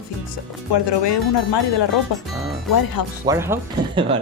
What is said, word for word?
Things. Guardrobe es un armario de la ropa. Ah. Warehouse. Warehouse. Vale.